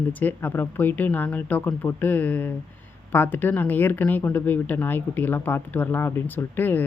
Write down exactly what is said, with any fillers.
இருந்துச்சு. அப்புறம் போயிட்டு நாங்கள் டோக்கன் போட்டு பார்த்துட்டு நாங்கள் ஏற்கனவே கொண்டு போய் விட்ட நாய்க்குட்டியெல்லாம் பார்த்துட்டு வரலாம் அப்படின்னு சொல்லிட்டு